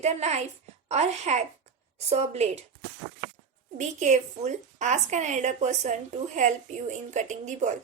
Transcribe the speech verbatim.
a knife or hack saw blade. Be careful. Ask an elder person to help you in cutting the ball.